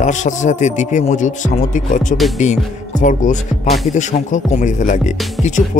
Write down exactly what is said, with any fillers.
তার সাথে সাথে দ্বীপে মজুদ সামুদ্রিক কচ্ছপের ডিম, খরগোশ, পাখিদের সংখ্যাও কমে যেতে লাগে। কিছু